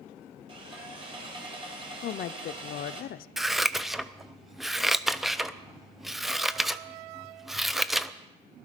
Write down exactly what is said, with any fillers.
Oh my good Lord, let us pray.